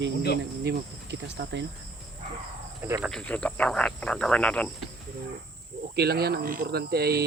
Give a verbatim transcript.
Hindi, na, hindi magkita sa tatay, no? Hindi magkikita. Yung kahit anong gawin natin. Pero okay lang yan. Ang importante ay